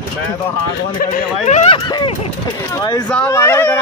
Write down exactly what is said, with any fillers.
मैं तो हाथ बंद कर दिया भाई भाई साहब।